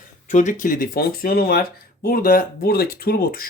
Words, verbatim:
Çocuk kilidi fonksiyonu var. Burada buradaki turbo tuşu